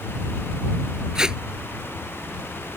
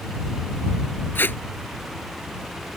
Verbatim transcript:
(no speech)